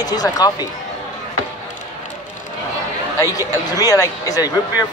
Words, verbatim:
It tastes like coffee. Like, you can, to me, like, is it root beer?